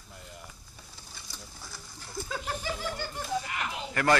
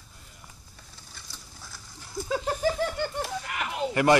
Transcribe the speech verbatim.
Hey, Mike.